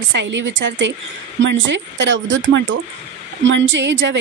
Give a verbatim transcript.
सायली विचारते. म्हणजे? तर अवधूत म्हणतो, म्हणजे ज्या